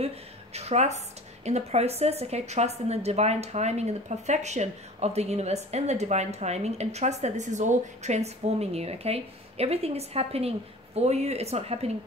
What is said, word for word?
Trust in the process, okay? Trust in the divine timing and the perfection of the universe and the divine timing, and trust that this is all transforming you, okay? Everything is happening for you. It's not happening